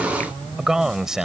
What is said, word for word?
A gong sounded.